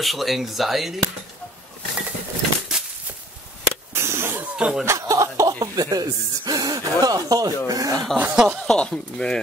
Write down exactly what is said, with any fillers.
Social anxiety? What is going on here? All this. What is going on? Oh, man.